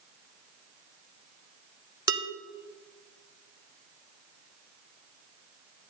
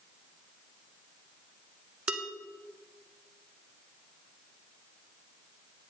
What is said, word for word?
(no speech)